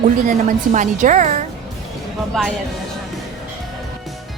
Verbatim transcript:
Gulo na naman si manager. Babayad na siya.